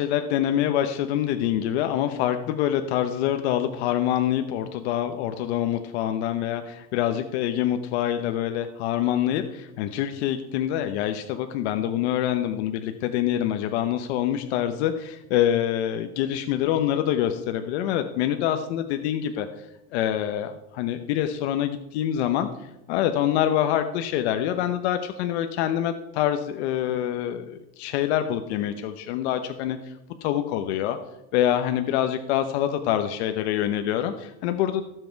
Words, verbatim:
Şeyler denemeye başladım dediğin gibi ama farklı böyle tarzları da alıp harmanlayıp Orta Doğu Orta Doğu mutfağından veya birazcık da Ege mutfağıyla böyle harmanlayıp, hani, Türkiye'ye gittiğimde, "Ya, işte, bakın ben de bunu öğrendim, bunu birlikte deneyelim, acaba nasıl olmuş?" tarzı, eee, gelişmeleri onlara da gösterebilirim. Evet, menüde aslında dediğin gibi, eee, hani, bir restorana gittiğim zaman, evet, onlar böyle farklı şeyler yiyor. Ben de daha çok, hani, böyle kendime tarz, eee, şeyler bulup yemeye çalışıyorum. Daha çok, hani, bu tavuk oluyor veya, hani, birazcık daha salata tarzı şeylere yöneliyorum. Hani, burada